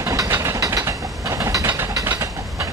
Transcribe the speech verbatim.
(no speech)